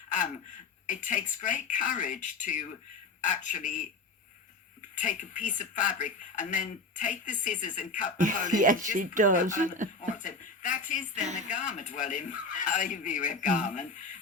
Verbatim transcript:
Um, it takes great courage to actually take a piece of fabric and then take the scissors and cut the hole in. Yes, she does. On, on that is then a garment. Well, in my view, a garment.